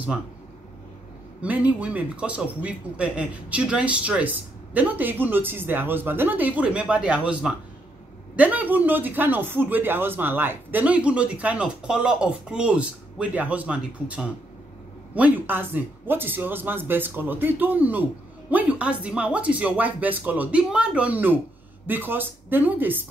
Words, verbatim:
man. Many women, because of we, uh, uh, children's stress, they don't even notice their husband. They don't even remember their husband. They don't even know the kind of food where their husband like. They don't even know the kind of color of clothes where their husband they put on. When you ask them, what is your husband's best color? They don't know. When you ask the man, what is your wife's best color? The man don't know. Because they know they